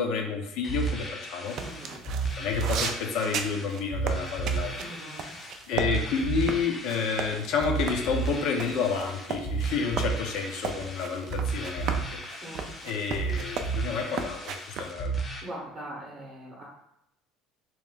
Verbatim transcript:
Avremo un figlio, come facciamo? Non è che posso spezzare i due bambini per fare live. E quindi eh, diciamo che mi sto un po' prendendo avanti, in un certo senso, con la valutazione anche. E non ne ho mai parlato. Guarda, eh,